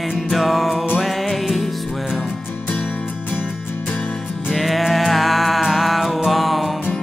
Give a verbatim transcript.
and always will. Yeah, I won't